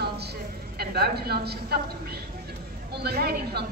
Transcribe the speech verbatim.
en buitenlandse tattoos. Onder leiding van